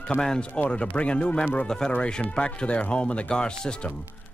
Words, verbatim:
commands order to bring a new member of the Federation back to their home in the Garth system